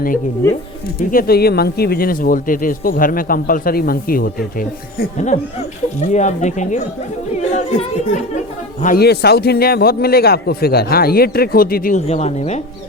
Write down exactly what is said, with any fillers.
के लिए, ठीक है। तो ये मंकी बिजनेस बोलते थे इसको, घर में कंपलसरी मंकी होते थे, है ना। ये आप देखेंगे, हाँ ये साउथ इंडिया में बहुत मिलेगा आपको फिगर। हाँ ये ट्रिक होती थी उस जमाने में।